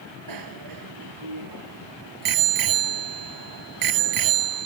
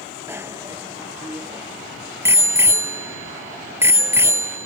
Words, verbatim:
(no speech)